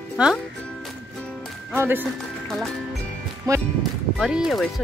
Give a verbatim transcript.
हाँ देखो हला हरियो भइसक्यो